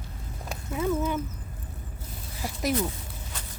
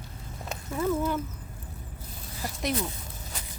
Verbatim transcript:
งามงามผักติ้ว